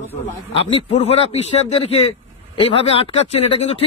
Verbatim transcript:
আপনি পুরভরা পীর সাহেবদেরকে এইভাবে আটকাচ্ছেন, এটা কিন্তু ঠিক